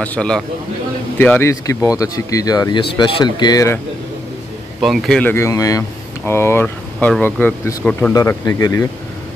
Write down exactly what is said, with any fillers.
माशाल्लाह तैयारी इसकी बहुत अच्छी की जा रही है, स्पेशल केयर है, पंखे लगे हुए हैं और हर वक्त इसको ठंडा रखने के लिए